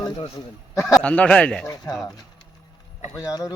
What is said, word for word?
സന്തോഷമായില്ലേ? അപ്പൊ ഞാനൊരു